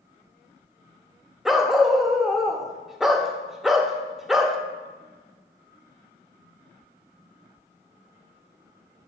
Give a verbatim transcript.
(no speech)